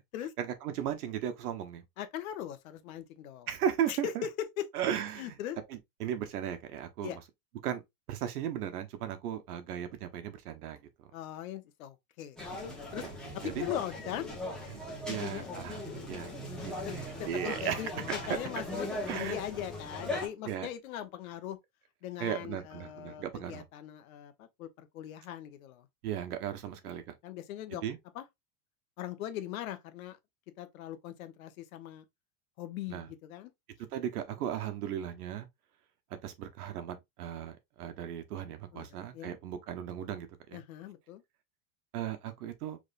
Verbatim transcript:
Terus? Dan Kakak mancing-mancing, jadi aku sombong nih. Ah, kan harus harus mancing dong. Terus? Tapi ini bercanda ya, Kak, ya, aku Iya. maksud bukan prestasinya beneran, cuman aku, eee, gaya penyampaiannya bercanda gitu. Oh, it's okay. Terus tapi Jadi seru kan? ya, ah, ya, Tetap iya. oke, di Kakaknya masih happy aja kan? Jadi maksudnya Ya. itu nggak pengaruh Iya, dengan, benar benar benar, eee, nggak pengaruh. kegiatan, eee, apa, kul perkuliahan gitu loh. Iya, nggak ngaruh sama sekali, Kak. Kan biasanya Jadi jok apa, orang tua jadi marah karena kita terlalu konsentrasi sama hobi nah, gitu kan? itu tadi, Kak, aku alhamdulillahnya atas berkah rahmat, eee eee, dari Tuhan Yang Maha Kuasa, Kuasa, iya. kayak pembukaan undang-undang gitu, Kak, ya. Ah hah, betul. Eee, aku itu